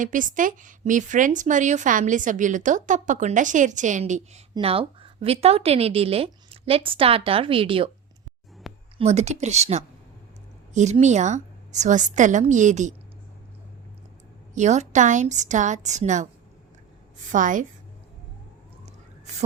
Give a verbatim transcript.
అనిపిస్తే మీ ఫ్రెండ్స్ మరియు ఫ్యామిలీ సభ్యులతో తప్పకుండా షేర్ చేయండి. Now without any delay let's start our video. మొదటి ప్రశ్న, ఇర్మియా స్వస్థలం ఏది? Your time starts now. Five